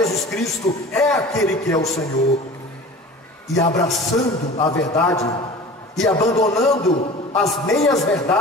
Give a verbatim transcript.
Jesus Cristo é aquele que é o Senhor. E abraçando a verdade e abandonando as meias verdades,